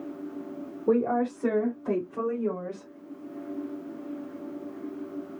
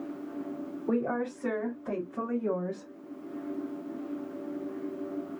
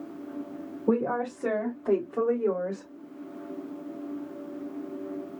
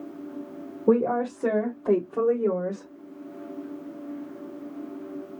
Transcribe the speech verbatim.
We are, sir, faithfully yours,